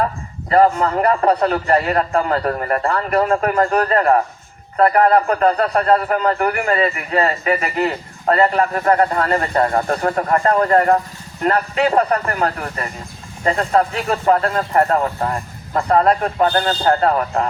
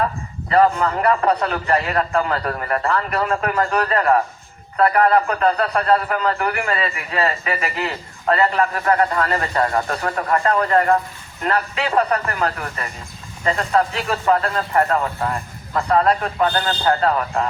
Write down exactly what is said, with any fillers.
जब महंगा फसल उपजाइएगा तब मजदूर मिला। धान गेहूँ में कोई मजदूर देगा? सरकार आपको दस दस हजार रुपये मजदूरी में दे दीजिए दे देगी और एक लाख रुपये का धाने बेचाएगा तो उसमें तो घाटा हो जाएगा। नकदी फसल पे मजदूर देगी। जैसे सब्जी के उत्पादन में फायदा होता है, मसाला के उत्पादन में फायदा होता है।